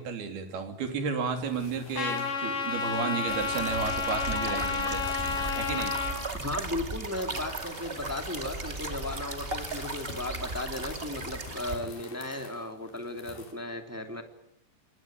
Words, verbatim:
ले लेता हूँ, क्योंकि फिर वहाँ से मंदिर के जो भगवान जी के दर्शन है वहाँ से पास में भी रहेंगे मेरे, है कि नहीं? हाँ बिल्कुल, मैं बात करके बता दूंगा, तुमको जब आना होगा तो मेरे को एक बात बता देना कि मतलब अ, लेना है, अ, होटल वगैरह रुकना है, ठहरना है।